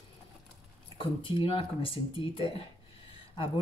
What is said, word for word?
Continua, come sentite, a bollire.